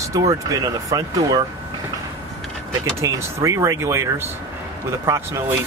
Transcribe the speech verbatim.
Storage bin on the front door that contains three regulators with approximately